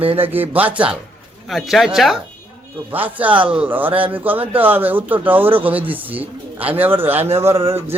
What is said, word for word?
নাকি বাচাল। আচ্ছা আচ্ছা, তো বাচাল ওরে আমি কমেন্টটা উত্তরটা ওরকমই দিচ্ছি। আমি আবার আমি আবার